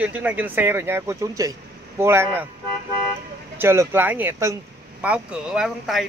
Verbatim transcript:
chức năng trên xe rồi nha cô chú anh chị. Vô lăng nè, trợ lực lái nhẹ tưng, báo cửa, báo thắng tay.